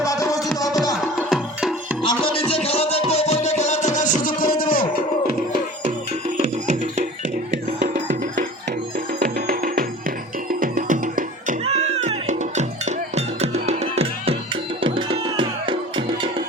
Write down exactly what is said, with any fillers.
আমরা নিচে খেলা দেখবো, ওপরে খেলা দেখার সুযোগ করে দেবো।